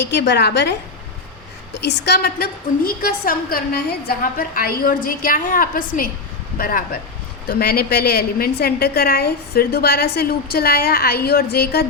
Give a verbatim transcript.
ए के बराबर है, तो इसका मतलब उन्हीं का सम करना है जहाँ पर आई और जे क्या है आपस में बराबर। तो मैंने पहले एलिमेंट्स एंटर कराए, फिर दोबारा से लूप चलाया, आई और जे का